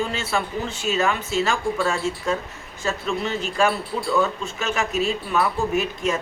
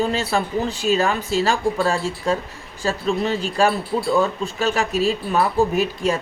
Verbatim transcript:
ने संपूर्ण श्री राम सेना को पराजित कर शत्रुघ्न जी का मुकुट और पुष्कर का किरीट मां को भेंट किया।